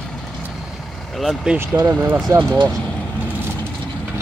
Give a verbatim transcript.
Ela não tem história não, ela se amostra.